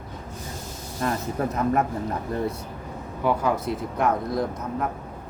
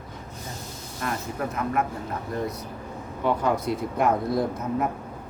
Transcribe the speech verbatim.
ห้าสิบก็ทำรับหนักๆเลยพอเข้าสี่สิบเก้าจะเริ่มทำรับ